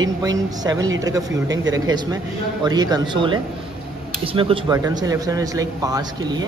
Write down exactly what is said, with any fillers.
तीन point seven litre का fuel tank दे रखा है इसमें। और ये कंसोल है, इसमें कुछ बटन है लेफ्ट साइड में, इस लाइक पास के लिए